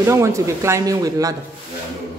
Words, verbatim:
You don't want to be climbing with ladder. Yeah, no, no.